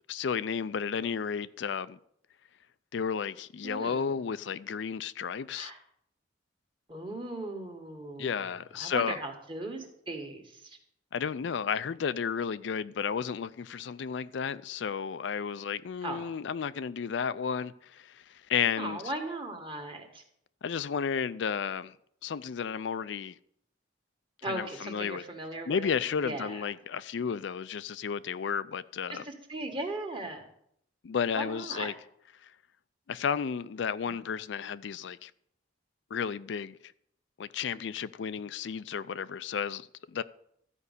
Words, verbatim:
silly name, but at any rate, um, they were like yellow Hmm. with like green stripes. Ooh, Yeah, I wonder so how those taste. I don't know. I heard that they're really good, but I wasn't looking for something like that. So I was like, Oh, mm, I'm not going to do that one. And oh, why not? I just wanted um something that I'm already kind of Okay, something familiar you're with. familiar Maybe I with. should have done Yeah. like a few of those just to see what they were, but uh, Just to see, yeah. but Why I was not? like, I found that one person that had these like really big, like championship winning seeds or whatever. So I was, that